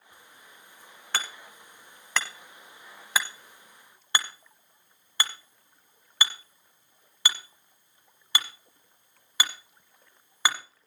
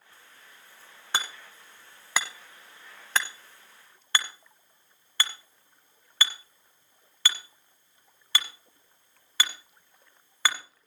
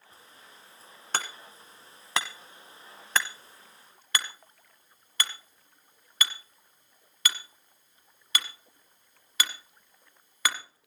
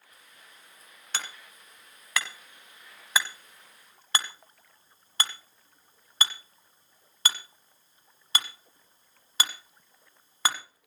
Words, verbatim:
(no speech)